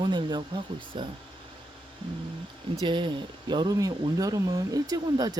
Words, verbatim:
보내려고 하고 있어요. 음, 이제 여름이 올여름은 일찍 온다지